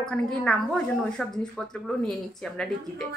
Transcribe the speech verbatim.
ওখানে গিয়ে নামবো, ওই জন্য ওইসব জিনিসপত্রগুলো নিয়ে নিচ্ছি আমরা ডিকিতে।